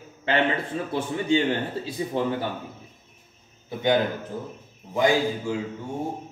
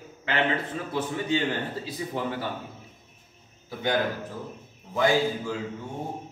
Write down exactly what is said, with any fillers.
Parameters में question में दिए हुए हैं, तो इसी फॉर्म में काम कीजिए। तो प्यारे बच्चों y इज इक्वल टू